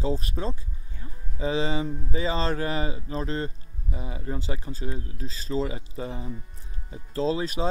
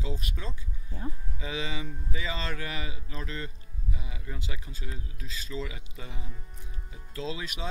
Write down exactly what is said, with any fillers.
golfspråk. Ja. Det er når du, uansett kanskje du slår et, et dårlig slag,